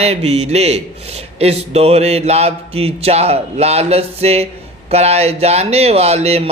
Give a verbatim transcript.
भी ले। इस दोहरे लाभ की चाह लालच से कराए जाने वाले